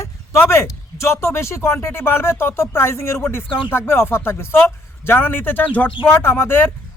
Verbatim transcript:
তবে যত বেশি কোয়ান্টিটি বাড়বে তত প্রাইসিংয়ের উপর ডিসকাউন্ট থাকবে, অফার থাকবে। সো যারা নিতে চান ঝটপট আমাদের